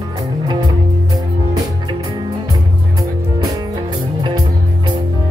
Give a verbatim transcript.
(no speech)